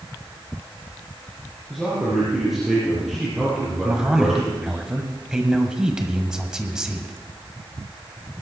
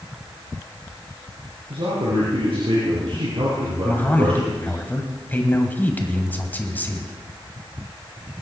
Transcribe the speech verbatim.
Mohammed, however, paid no heed to the insults he received.